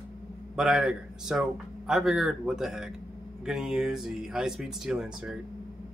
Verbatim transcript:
But I digress. So I figured, what the heck, I'm going to use the high-speed steel insert